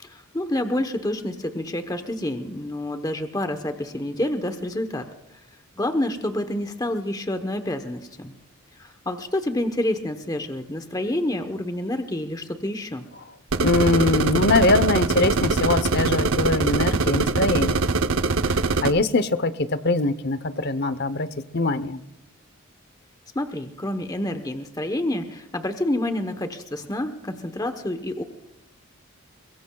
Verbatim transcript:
Ну, для большей точности отмечай каждый день, но даже пара записей в неделю даст результат. Главное, чтобы это не стало еще одной обязанностью. А вот что тебе интереснее отслеживать? Настроение, уровень энергии или что-то еще? М, Ну, наверное, интереснее всего отслеживать уровень энергии и настроения. А есть ли еще какие-то признаки, на которые надо обратить внимание? Смотри, кроме энергии и настроения, обрати внимание на качество сна, концентрацию и